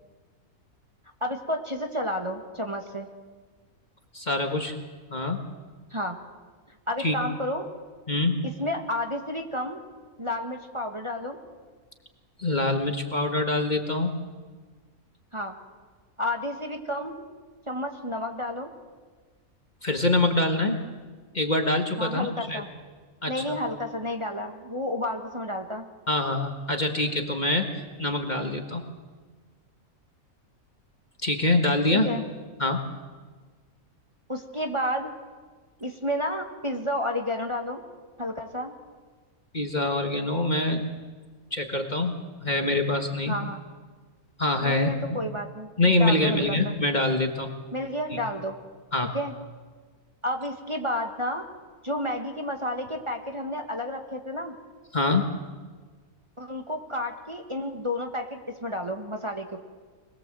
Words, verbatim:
अब इसको अच्छे से चला लो चम्मच से। सारा कुछ। हाँ। हाँ। अब एक काम ठीक। करो, हम्म। इसमें आधे से भी कम लाल मिर्च पाउडर डालो। लाल मिर्च पाउडर डाल देता हूँ। हाँ। आधे से भी कम चम्मच नमक डालो। फिर से नमक डालना है? एक बार डाल चुका हाँ था ना हल्का सा। शायद। नहीं अच्छा। नहीं, हल्का सा नहीं डाला, वो उबालते समय डालता। हाँ हाँ हाँ, अच्छा ठीक है, तो मैं नमक डाल देता हूँ। ठीक है, डाल दिया। ठीक है। हाँ। उसके बाद इसमें ना पिज्जा ऑरिगेनो डालो, हल्का सा। पिज़्ज़ा ऑर्गेनो मैं चेक करता हूँ, है मेरे पास? नहीं। हाँ हाँ। हाँ है। नहीं है तो कोई बात नहीं, नहीं, मिल डाल दो गया मिल हल्का गया, सा। मैं डाल देता हूँ। मिल गया, ठीक। डाल दो। ठीक है। हाँ। अब इसके बाद ना, जो मैगी के मसाले के पैकेट हमने अलग रखे थे ना, हाँ। उनको काट के इन दोनों पैकेट इसमें डालो, मसाले के।